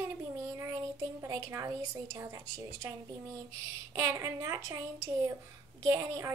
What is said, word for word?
trying to be mean or anything, but I can obviously tell that she was trying to be mean. And I'm not trying to get any